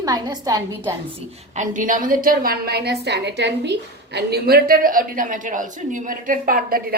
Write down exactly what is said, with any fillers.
minus tan B tan C, and denominator one minus tan A tan B, and numerator uh, denominator also numerator part the denominator